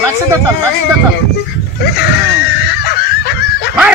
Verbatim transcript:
लक्ष दे चल, लक्ष दे चल.